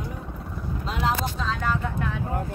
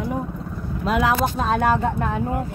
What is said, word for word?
Ano, malawak na alaga na ano.